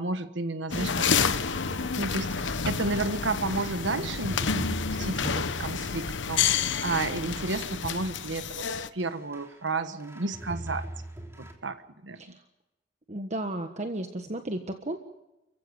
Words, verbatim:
Может именно, знаешь, ну, то есть это наверняка поможет дальше этот конфликт, но а, интересно, поможет ли это первую фразу не сказать. Вот так, наверное. Да, конечно. Смотри, в таком